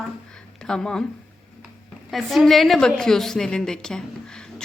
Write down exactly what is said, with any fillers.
Tamam. Ha, simlerine bakıyorsun elindeki.